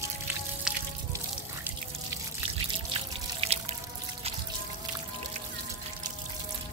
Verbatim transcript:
(no speech)